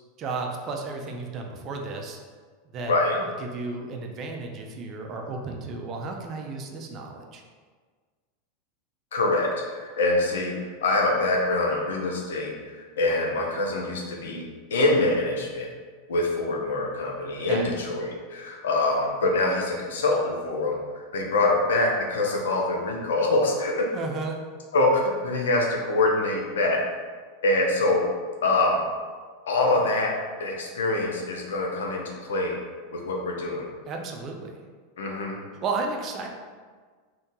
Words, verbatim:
jobs plus everything you've done before this that Right. give you an advantage if you are open to, well, how can I use this knowledge? Correct. And see, I have a background in real estate, and my cousin used to be in management with Ford Motor Company in Okay. Detroit. Um, but now he's a consultant for them. They brought him back because of all the recalls. Uh-huh. So he has to coordinate that. And so um, all of that experience is going to come into play with what we're doing. Absolutely. hmm Well, I'm excited.